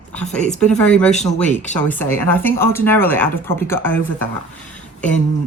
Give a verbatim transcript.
it's been a very emotional week, shall we say, and I think ordinarily I'd have probably got over that in